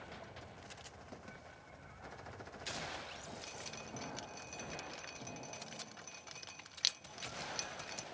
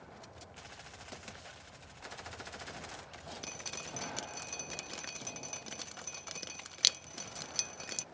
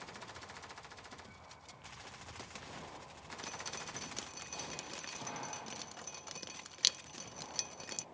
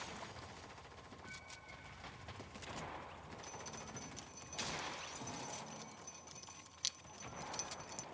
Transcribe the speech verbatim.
(no speech)